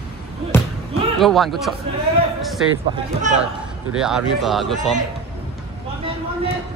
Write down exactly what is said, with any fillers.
Good one, good shot. Safe by today. Arif, uh, good form.